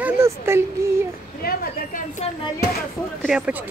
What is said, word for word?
Ностальгия. Прямо до конца налево. Тряпочки.